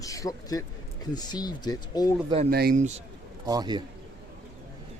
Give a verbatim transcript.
constructed it, conceived it, all of their names are here.